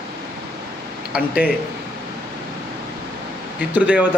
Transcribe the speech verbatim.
అంటే పితృదేవత